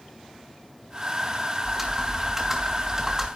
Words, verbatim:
(no speech)